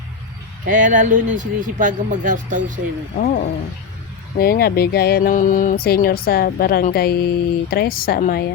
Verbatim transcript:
Kaya lalo niyang sinisipagan mag-house-house eh. No? Oo. Ngayon nga, bigaya ng senior sa Barangay tres sa Amaya.